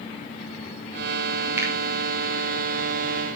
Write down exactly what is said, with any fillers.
(no speech)